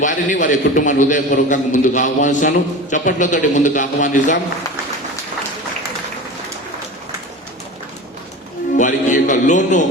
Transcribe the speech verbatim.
వారిని వారి కుటుంబాన్ని హృదయపూర్వకంగా ముందుకు ఆహ్వానిస్తాను. చప్పట్లతోటి ముందుకు ఆహ్వానిస్తాం. వారికి యొక్క లోన్